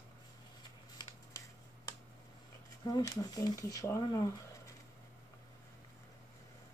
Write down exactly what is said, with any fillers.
Manchmal denke ich schon nach.